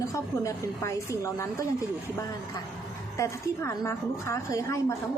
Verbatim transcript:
ครอบครัวมีเป็นไปสิ่งเหล่านั้นก็ยังจะอยู่ที่บ้านค่ะแต่ที่ผ่านมาคุณลูกค้าเคยให้มาทั้งหมด